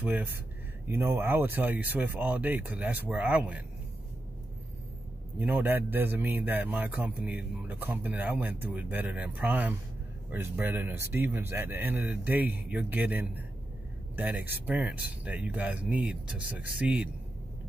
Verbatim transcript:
Swift, you know, I would tell you Swift all day because that's where I went. You know, that doesn't mean that my company, the company that I went through is better than Prime or is better than Stevens. At the end of the day, you're getting that experience that you guys need to succeed.